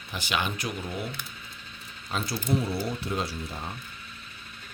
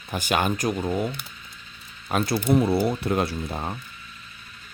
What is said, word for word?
다시 안쪽으로 안쪽 홈으로 들어가 줍니다.